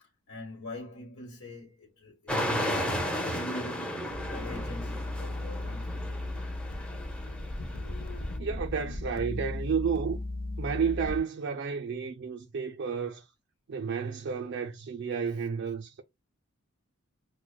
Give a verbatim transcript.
And why people say it, it removes agency from conflict. Yeah, that's right. And you know, many times when I read newspapers, they mention that C B I handles